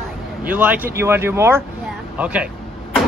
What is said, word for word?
You like it? You want to do more? Yeah. Okay.